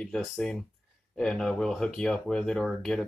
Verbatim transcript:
just seen, and uh, we'll hook you up with it or get it